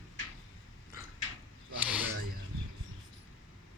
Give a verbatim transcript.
Ayan.